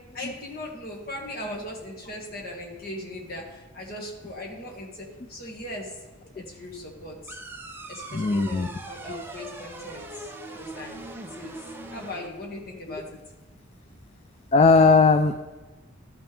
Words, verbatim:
I did not know. Probably I was just interested and engaged in it that I just I did not intend. So yes, it's real support, especially when Mm. um, create content. Most time it is. How about you? What do you think about it? Um,